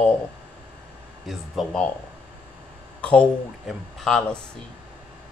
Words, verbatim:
Law is the law. Code and policy